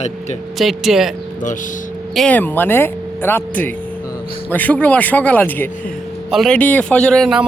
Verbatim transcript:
চারটে দশ এম মানে রাত্রি, মানে শুক্রবার সকাল। আজকে অলরেডি ফজরের নাম